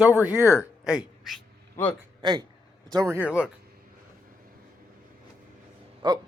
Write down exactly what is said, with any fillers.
It's over here. Hey, look. Hey, it's over here. Look. Oh,